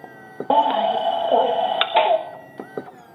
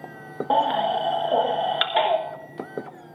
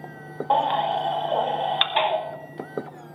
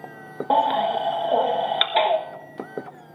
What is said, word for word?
Bye.